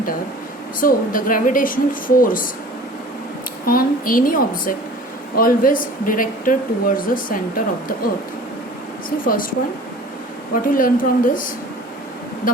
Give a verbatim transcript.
So the gravitational force on any object always directed towards the center of the earth. See first one, what you learn from this?